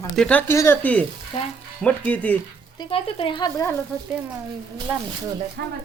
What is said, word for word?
ती टाकी हे जाती मटकी ती ते काय तरी हात घालत होते मग लांब ठेवलं.